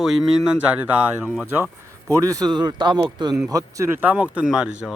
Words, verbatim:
의미 있는 자리다 이런 거죠. 보리수를 따먹든 버찌를 따먹든 말이죠.